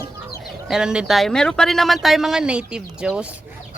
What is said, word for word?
Meron din tayo. Meron pa rin naman tayo mga native Diyos.